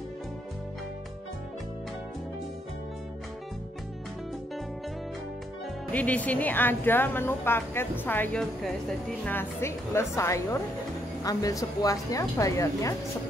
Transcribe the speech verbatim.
Jadi di sini ada menu paket sayur guys. Jadi nasi plus sayur, ambil sepuasnya, bayarnya